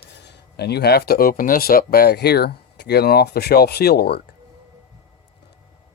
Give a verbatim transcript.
And you have to open this up back here to get an off-the-shelf seal work.